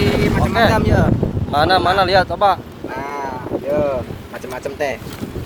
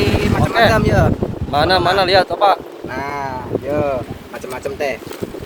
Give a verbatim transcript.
macam-macam ya. Mana mana lihat coba. Nah, ya macam-macam teh.